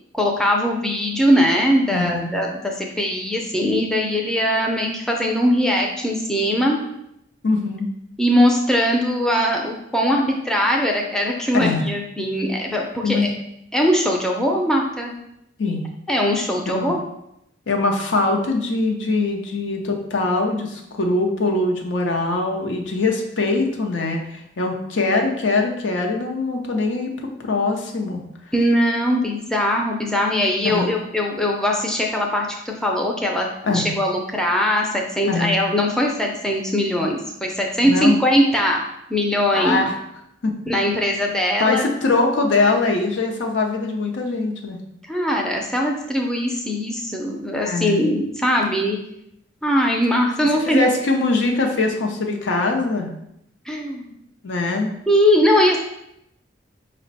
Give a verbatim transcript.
colocava o vídeo, né, da Hum. da da CPI, assim, e daí ele ia meio que fazendo um react em cima Uhum. e mostrando a o quão arbitrário era era aquilo ali, assim, eh, porque é Mas é um show de horror, Marta? Sim. É um show de horror. É uma falta de, de, de total de escrúpulo, de moral e de respeito, né? É um quero, quero, quero, e não, não tô nem aí pro próximo. Não, bizarro, bizarro. E aí eu eu É, eu eu assisti aquela parte que tu falou, que ela é, chegou a lucrar setecentos, aí é. ela não foi setecentos milhões, foi setecentos e Não? cinquenta milhões Ah, na empresa só dela. esse troco dela aí já ia salvar a vida de muita gente, né? Cara, se ela distribuísse isso, É. assim, sabe? Ai, Marta, eu Se não sei. fizesse o que o Mujica fez, construir casa, né? Sim, não, e